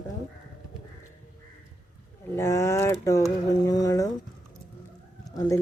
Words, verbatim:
എല്ലാ ഡോഗ് കുഞ്ഞുങ്ങളും അതിൽ